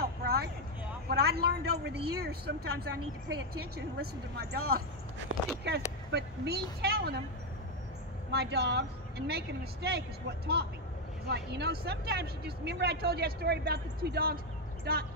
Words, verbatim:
Right? Yeah. What I learned over the years, sometimes I need to pay attention and listen to my dog. because, but me telling them, my dogs, and making a mistake is what taught me. It's like, you know, sometimes you just, remember I told you that story about the two dogs, Doc?